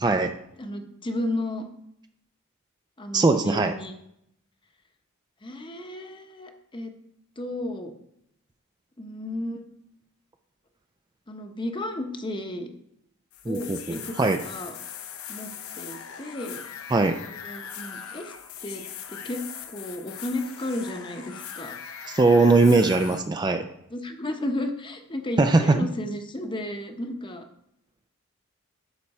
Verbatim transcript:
はい。あの、自分の、あの、そうですね、はい。家に。えー、えっと、うーん、あの、美顔器ほうほうほう。をいくつはい。か持っていて、はい。で、そのエステって結構お金かかるじゃないですか。そのイメージありますね、はい。なんか一回の施術で、なんか